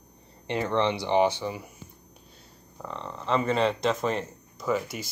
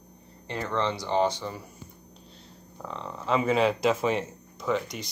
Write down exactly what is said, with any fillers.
and it runs awesome. Uh, I'm gonna definitely put D C